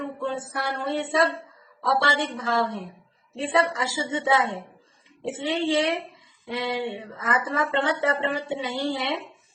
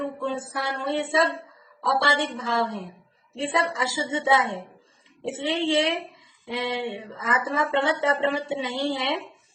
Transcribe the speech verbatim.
कोण स्थान हो, ये सब औपाधिक भाव है, ये सब अशुद्धता है। इसलिए ये आत्मा प्रमत्त अप्रमत्त नहीं है,